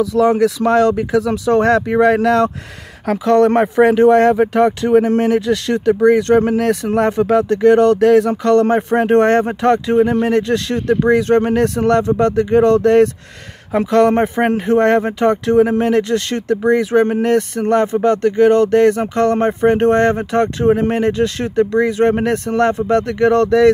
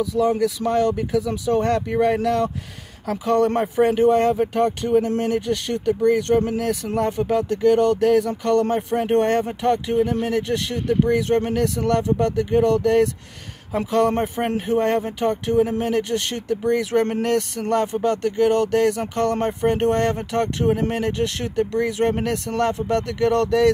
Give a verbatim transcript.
longest smile because I'm so happy right now. I'm calling my friend who I haven't talked to in a minute, just shoot the breeze, reminisce and laugh about the good old days. I'm calling my friend who I haven't talked to in a minute, just shoot the breeze, reminisce and laugh about the good old days. I'm calling my friend who I haven't talked to in a minute, just shoot the breeze, reminisce and laugh about the good old days. I'm calling my friend who I haven't talked to in a minute, just shoot the breeze, reminisce and laugh about the good old days.